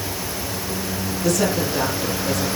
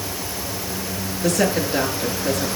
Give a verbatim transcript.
The second doctor doesn't